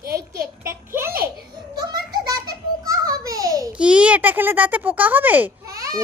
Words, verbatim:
এই কেকটা খেলে তোমার তো দাঁতে পোকা হবে। কি এটা খেলে দাঁতে পোকা হবে?